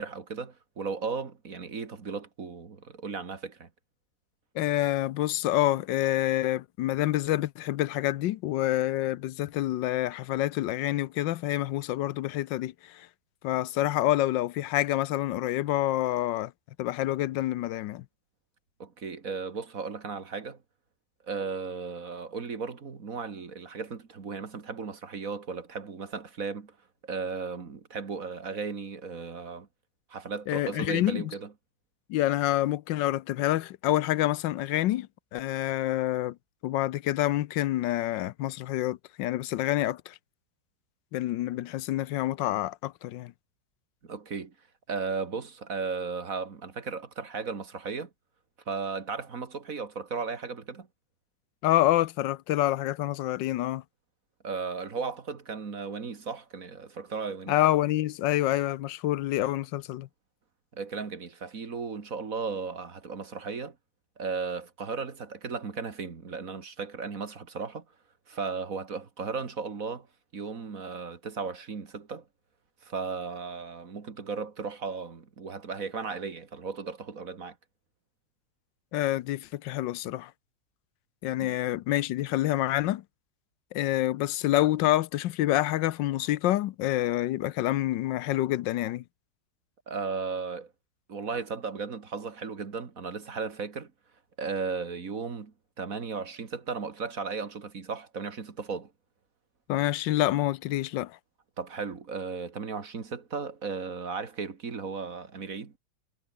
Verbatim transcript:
او كده؟ ولو اه يعني ايه تفضيلاتكم؟ قول لي عنها فكره يعني. آه بص اه آه، مادام بالذات بتحب الحاجات دي وبالذات الحفلات والأغاني وكده، فهي مهووسة برضو بالحتة دي. فالصراحة اه لو لو في حاجة مثلا قريبة هتبقى حلوة جدا للمدام يعني. اوكي، آه بص هقول لك انا على حاجه. آه قول لي برضو نوع ال- الحاجات اللي انتوا بتحبوها، يعني مثلا بتحبوا المسرحيات ولا بتحبوا مثلا افلام؟ آه بتحبوا آه اغاني، آه حفلات آه راقصه زي باليه أغاني. وكده؟ يعني ها- ممكن لو رتبها لك، أول حاجة مثلا أغاني، آه وبعد كده ممكن آه مسرحيات يعني، بس الأغاني أكتر. بن بنحس إن فيها متعة أكتر يعني. اوكي. آه بص، آه ه- انا فاكر اكتر حاجه المسرحيه. فانت عارف محمد صبحي او اتفرجت له على اي حاجه قبل كده؟ اه اه اتفرجت له على حاجات وانا صغيرين اه. آه اللي هو اعتقد كان ونيس، صح؟ كان اتفرجت له على ونيس اه اعتقد. ونيس، ايوه ايوه، مشهور ليه اول مسلسل ده. آه كلام جميل. ففي له ان شاء الله هتبقى مسرحيه آه في القاهره، لسه هتاكد لك مكانها فين لان انا مش فاكر انهي مسرح بصراحه. فهو هتبقى في القاهره ان شاء الله يوم آه تسعة وعشرين ستة. فممكن تجرب تروحها، وهتبقى هي كمان عائليه يعني، فاللي هو تقدر تاخد اولاد معاك. آه دي فكرة حلوة الصراحة يعني. ماشي، دي خليها معانا. آه بس لو تعرف تشوف لي بقى حاجة في الموسيقى آه يبقى كلام حلو جدا يعني. آه والله تصدق بجد انت حظك حلو جدا، انا لسه حالا فاكر. آه يوم تمانية وعشرين ستة انا ما قلتلكش على اي انشطه فيه، صح؟ تمانية وعشرين ستة فاضي؟ تمانية وعشرين لا، ما قلتليش لا. طب حلو. آه تمانية وعشرين ستة، آه عارف كايروكي اللي هو امير عيد؟